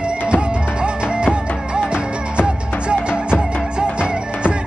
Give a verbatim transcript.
(no speech)